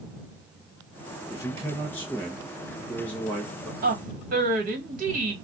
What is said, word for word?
If he cannot swim, there is a lifeguard. A third indeed.